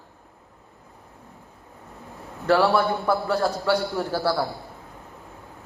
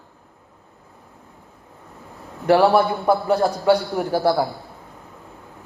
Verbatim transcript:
Dalam Wahyu empat belas ayat sebelas itu dikatakan,